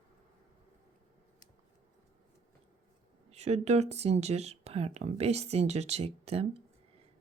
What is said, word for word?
Şöyle dört zincir, pardon beş zincir çektim.